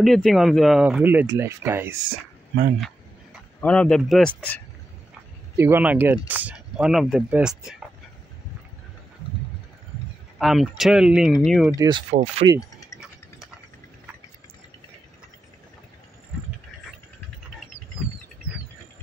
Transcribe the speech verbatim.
What do you think of the village life, guys? Man, one of the best you're gonna get. One of the best. I'm telling you this for free.